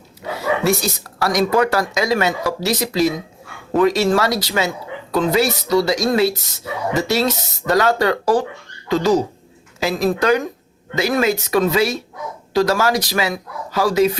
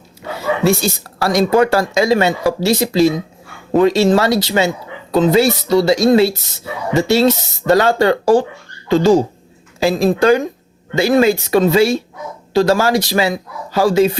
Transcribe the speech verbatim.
This is an important element of discipline wherein management conveys to the inmates the things the latter ought to do, and in turn, the inmates convey to the management how they feel